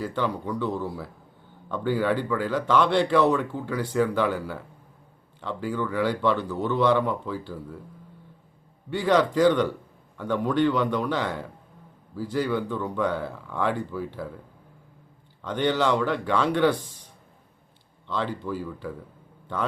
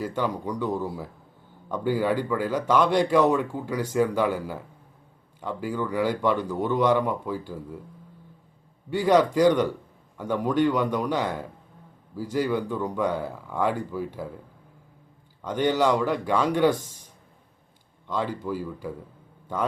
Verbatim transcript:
தான் நம்ம கொண்டு வருவோமே அப்படிங்கிற அடிப்படையில் தாவேக்காவோட கூட்டணி சேர்ந்தால் என்ன அப்படிங்கிற ஒரு நிலைப்பாடு இந்த ஒரு வாரமாக போயிட்டு வந்து பீகார் தேர்தல் அந்த முடிவு வந்தவுடனே விஜய் வந்து ரொம்ப ஆடி போயிட்டார். அதையெல்லாம் விட காங்கிரஸ் ஆடி போய் விட்டது.